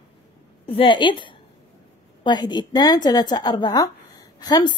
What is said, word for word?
زائد واحد اثنان ثلاثة أربعة خمسة